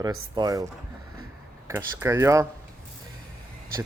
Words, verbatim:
Рестайл Кашкая.